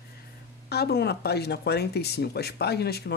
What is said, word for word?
Abram na página quarenta e cinco as páginas que nós